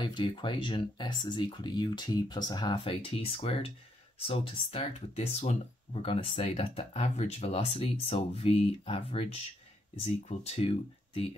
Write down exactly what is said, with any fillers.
The equation S is equal to ut plus a half at squared. So to start with this one, we're going to say that the average velocity, so v average, is equal to the